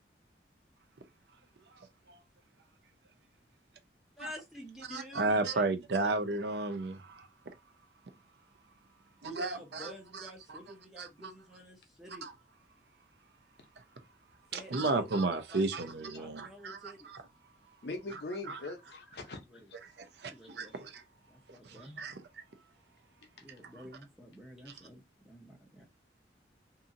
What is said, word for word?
I probably die with it on me. We got buds, we got stickers, we got business on this city. I'm gonna put my face on there, man. Make me green, bitch. Yeah, bro, I'm fuck, bro. That's what I'm about.